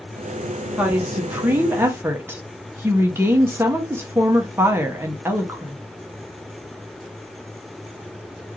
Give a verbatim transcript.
By a supreme effort, he regained some of his former fire and eloquence.